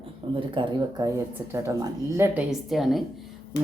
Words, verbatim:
അപ്പം ഒരു കറി വെക്കായി വെച്ചിട്ടോ നല്ല ടേസ്റ്റാണ്.